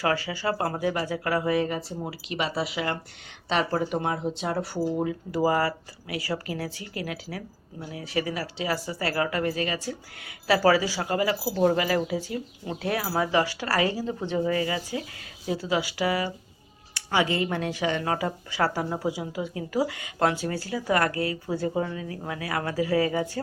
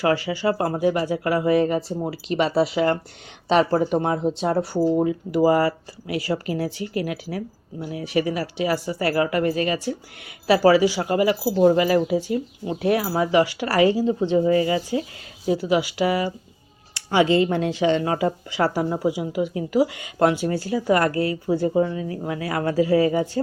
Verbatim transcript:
শসা সব আমাদের বাজার করা হয়ে গেছে, মুরগি, বাতাসা, তারপরে তোমার হচ্ছে আরও ফুল, দোয়াত এইসব কিনেছি। কিনে টিনে মানে সেদিন রাত্রে আস্তে আস্তে এগারোটা বেজে গেছে। তারপরের দিন সকালবেলা খুব ভোরবেলায় উঠেছি, উঠে আমার দশটার আগে কিন্তু পুজো হয়ে গেছে, যেহেতু দশটা আগেই মানে নটা সাতান্ন পর্যন্ত কিন্তু পঞ্চমী ছিল, তো আগেই পুজো করে মানে আমাদের হয়ে গেছে।